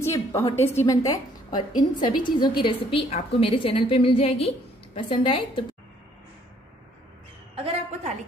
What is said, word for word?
ये बहुत टेस्टी बनता है और इन सभी चीजों की रेसिपी आपको मेरे चैनल पे मिल जाएगी। पसंद आए तो अगर आपको थाली